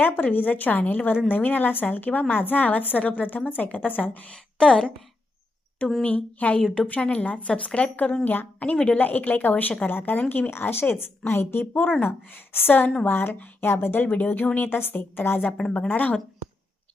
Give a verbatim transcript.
त्यापूर्वी जर चॅनेलवर नवीन आला असाल किंवा माझा आवाज सर्वप्रथमच ऐकत असाल तर तुम्ही ह्या यूट्यूब चॅनलला सबस्क्राईब करून घ्या आणि व्हिडिओला एक लाईक अवश्य करा, कारण की मी असेच माहितीपूर्ण सण वार याबद्दल व्हिडिओ घेऊन येत असते. तर आज आपण बघणार आहोत